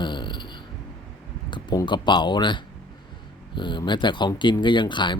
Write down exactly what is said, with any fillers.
เออกระโปรงกระเป๋านะเออแม้แต่ของกินก็ยังขาย